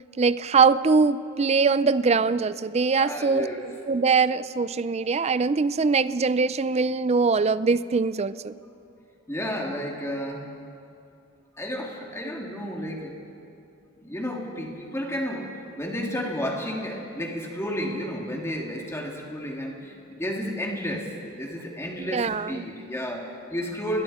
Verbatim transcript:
like how to play on the grounds also. They are so to their social media. I don't think so next generation will know all of these things also. Yeah, like uh, I don't, I don't know. Like you know, pe- people can when they start watching, like scrolling. You know, when they start scrolling, and there's this endless, there's this endless Yeah. feed. Yeah, you scroll